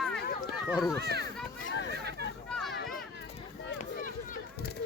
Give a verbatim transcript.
Хорош.